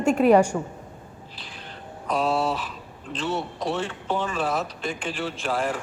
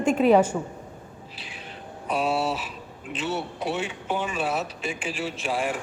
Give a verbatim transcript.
પ્રતિક્રિયા શું? જુઓ, કોઈ પણ રાહત પેકેજો જાહેર